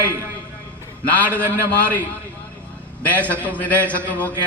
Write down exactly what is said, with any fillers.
നാട് തന്നെ മാറി ദേശത്തും വിദേശത്തുമൊക്കെ